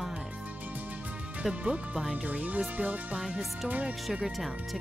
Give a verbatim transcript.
The book bindery was built by Historic Sugartown to